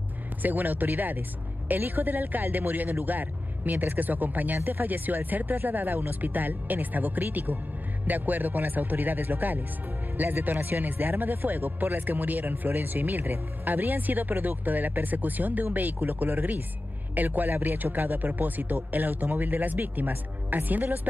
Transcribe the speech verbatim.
Según autoridades, el hijo del alcalde murió en el lugar, mientras que su acompañante falleció al ser trasladada a un hospital en estado crítico. De acuerdo con las autoridades locales, las detonaciones de arma de fuego por las que murieron Florencio y Mildred habrían sido producto de la persecución de un vehículo color gris, el cual habría chocado a propósito el automóvil de las víctimas, haciéndolos